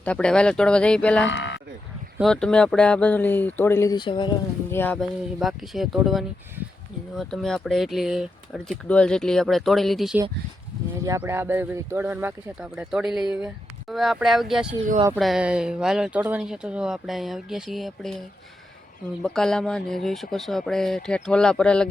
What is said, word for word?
તો આપણે વાયલર તોડવા જઈએ પહેલાં. જો તમે આપણે આ બાજુ તોડી લીધી છે વાયલર, જે આ બાજુ બાકી છે તોડવાની. જો તમે આપણે એટલી અડધી ડોલ જેટલી આપણે તોડી લીધી છે. જે આપણે આ બાજુ બધી તોડવાની બાકી છે તો આપણે તોડી લઈએ. હવે આપણે આવી ગયા છીએ, જો આપણે વાયલર તોડવાની છે તો જો આપણે અહીંયા આવી ગયા છીએ આપણે બકાલામાં, ને જોઈ શકો છો આપણે ઠેઠ ઠોલા પર